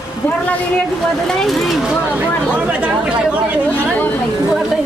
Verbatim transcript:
बरला दिने कि बदलाई नहीं